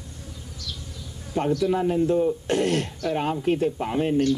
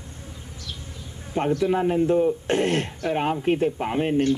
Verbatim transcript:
भगत ना निंदो राम की ते भावें निंदो।